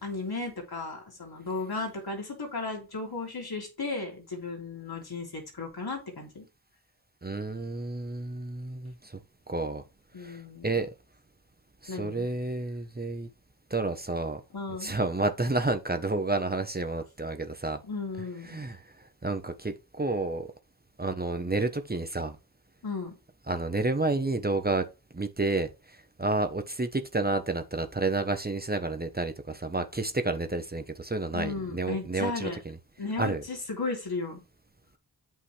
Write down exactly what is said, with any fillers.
アニメとかその動画とかで外から情報収集して自分の人生作ろうかなって感じ。うーん、そっか。うん、え、それで言ったらさ、うん、じゃあまたなんか動画の話に戻ってまうけどさ、うん、なんか結構あの寝るときにさ、うん、あの寝る前に動画見て、あー落ち着いてきたなってなったら垂れ流しにしながら寝たりとかさ、まあ消してから寝たりするんやけど、そういうのない、うん、寝お、めっち寝ゃ落あちのる。時に。寝あ落るちすごいするよ。